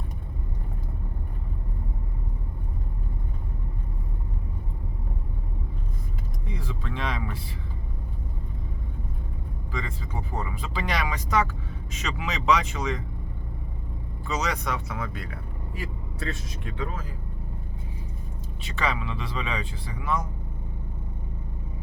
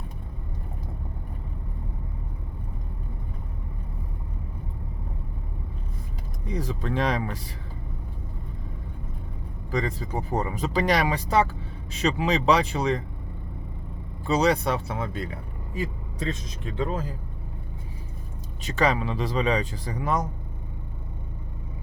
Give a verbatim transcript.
І зупиняємось перед світлофором. Зупиняємось так, щоб ми бачили колеса автомобіля. І трішечки дороги. Чекаємо на дозволяючий сигнал.